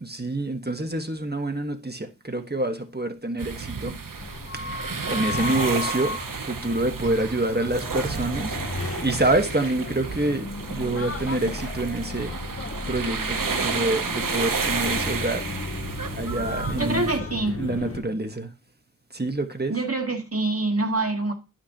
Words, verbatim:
Sí, entonces eso es una buena noticia. Creo que vas a poder tener éxito con ese negocio futuro de poder ayudar a las personas. Y sabes, también creo que yo voy a tener éxito en ese proyecto futuro de, de poder tener ese hogar allá Yo creo en, que sí, en la naturaleza. ¿Sí lo yo crees? creo que sí, nos va a ir muy